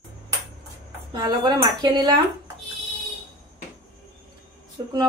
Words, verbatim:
ভালো করে মাখিয়ে নিলাম। শুকনো